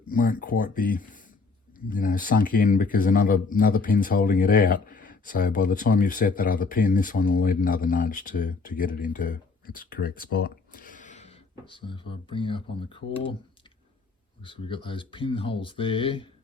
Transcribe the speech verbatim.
won't quite be, you know, sunk in because another another pin's holding it out. So by the time you've set that other pin, this one will need another nudge to, to get it into its correct spot. So if I bring it up on the core, so we've got those pinholes there,